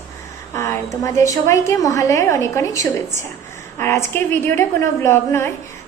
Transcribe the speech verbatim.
আর তোমাদের সবাইকে মহালয়ার অনেক অনেক শুভেচ্ছা। আর আজকের ভিডিওটা কোনো ব্লগ নয়,